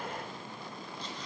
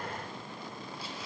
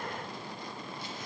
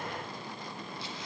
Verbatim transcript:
(no speech)